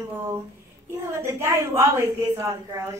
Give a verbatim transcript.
You know what? The guy who always gets all the girls.